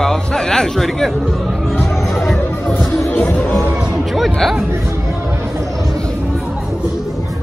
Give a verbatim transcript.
Well, that was really good. Enjoyed that.